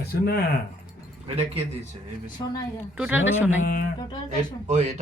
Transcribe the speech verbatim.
সোনা এটা কে দিয়েছে? সোনা টোটালটা সোনাই টোটালটা ও এটা